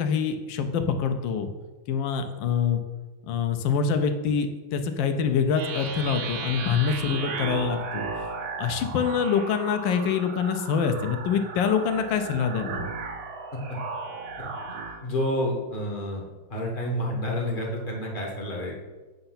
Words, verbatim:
काही शब्द पकडतो किंवा अ, अ, समोरचा व्यक्ती त्याचं काहीतरी वेगळाच अर्थ लावतो आणि भांडण सुरू करायला लागतो. अशी पण लोकांना काही-काही लोकांना सवय असते ना, तुम्ही त्या लोकांना काय सल्ला द्याल मग? जो अ, हर टाईम भांडणारा निघाला तर त्यांना काय सल्ला द्यायचा?